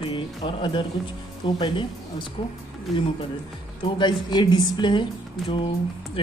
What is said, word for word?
और अदर कुछ, तो पहले उसको रिमूव कर दें। तो गाइस ये डिस्प्ले है जो